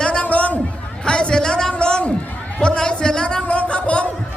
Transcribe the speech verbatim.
แล้วนั่งลงใครเสร็จแล้วนั่งลงคนไหนเสร็จแล้วนั่งลงครับผม